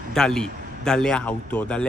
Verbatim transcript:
da lì, dalle auto, dalle